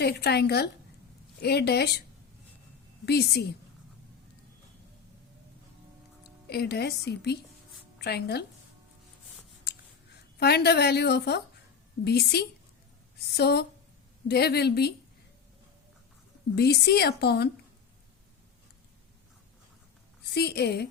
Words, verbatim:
Take triangle A dash B C. A dash C B triangle. Find the value of a B C. So there will be B C upon C A